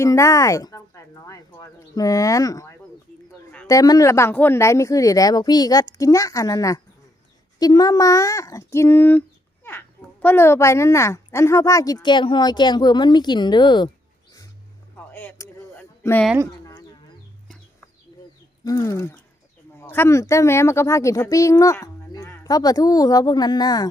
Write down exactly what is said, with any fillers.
กินได้เหมือนแต่มันละบางคนได้ไม่คือเดี๋ยวได้บอกพี่ก็กินยะอันนั้นน่ะกินมะม้ากินเพราะเลอไปนั่นน่ะอันข้าวผ้ากินแกงหอยแกงเพื่อมันไม่กินเด้อแม่นอืมคำแต่แม่มันก็พากินท็อปปิ้งเนาะท็อปปลาทูท็อปพวกนั้นน่ะ